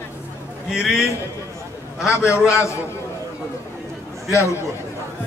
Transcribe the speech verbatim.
iri ha be ru azụ bịa ugbo